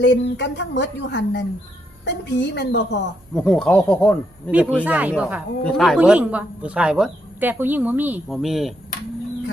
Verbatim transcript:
เล่นกันทั้งหมดอยู่หันนั่นเป็นผีแม่นบ่พอโอ้โหเขาเขาคนมีผู้ชายบ่ค่ะมีผู้หญิงบ่ผู้ชายเบิดแต่ผู้หญิงบ่มีบ่มี